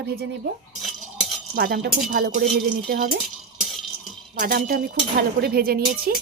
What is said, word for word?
ভেজে নেব। বাদামটা খুব ভালো করে ভেজে নিতে হবে। বাদামটা আমি খুব ভালো করে ভেজে নিয়েছি।